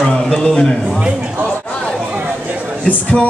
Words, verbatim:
Uh, the little man. It's called